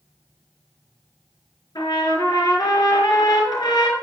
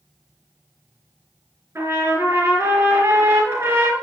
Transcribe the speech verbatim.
(no speech)